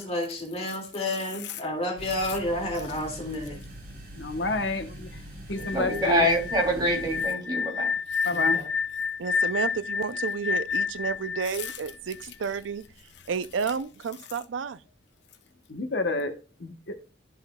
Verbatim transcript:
Like Chanel says, I love y'all. Y'all have an awesome day. All right. Peace and blessings. Guys, have a great day. Thank you. Bye-bye. Bye-bye. And Samantha, if you want to, we're here each and every day at six thirty a.m. Come stop by. You better...